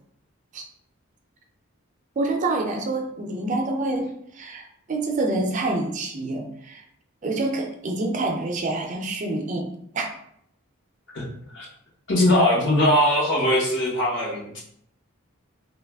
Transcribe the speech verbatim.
我觉得照理来说，你应该都会，因为这个人太离奇了，我就可已经感觉起来好像蓄意。不知道，不知道会不会是他们